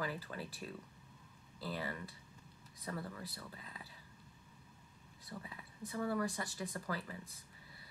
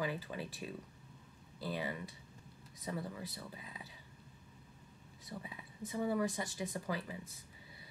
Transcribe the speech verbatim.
twenty twenty-two, and some of them were so bad, so bad, and some of them were such disappointments.